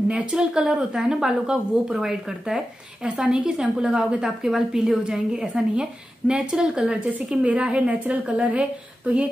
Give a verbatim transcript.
Natural colour होता है ना बालों का, वो प्रोवाइड करता है। ऐसा नहीं कि शैम्पू लगाओगे तो आपके बाल पीले हो जाएंगे, ऐसा नहीं है। नेचुरल कलर, जैसे कि मेरा है नेचुरल कलर है, तो ये